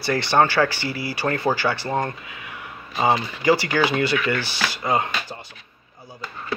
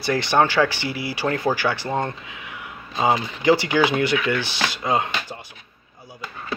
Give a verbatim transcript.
It's a soundtrack C D, twenty-four tracks long. Um, Guilty Gear's music is, uh, it's awesome. I love it.